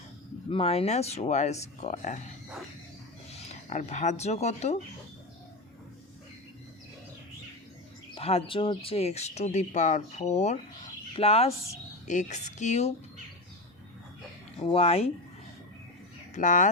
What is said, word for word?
Minus Y square. আর ভাজ্য কত? ভাজ্য হচ্ছে x to the power four plus x cube Y plus